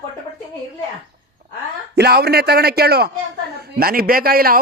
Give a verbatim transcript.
ಇಲ್ಲ ಅವ್ರನ್ನೇ ತಗೊಂಡ ಕೇಳು, ನನಗೆ ಬೇಕಾಗಿಲ್ಲ.